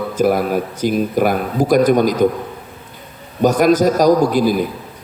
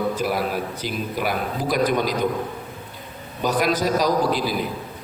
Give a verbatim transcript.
celana cingkrang, bukan cuma itu. Bahkan saya tahu begini nih,